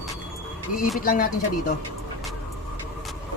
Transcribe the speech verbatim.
Iipit lang natin siya dito.